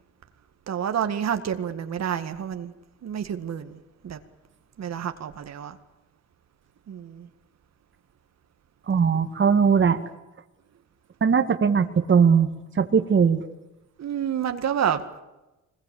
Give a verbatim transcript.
แต่ว่าตอนนี้หักเก็บหมื่นหนึ่งไม่ได้ไงเพราะมันไม่ถึงหมื่นแบบเวลาหักออกมาแล้วอ่ะอืมอ๋อเขารู้แหละมันน่าจะเป็นหนักอยู่ตรง Shopee Pay อืมมันก็แบบ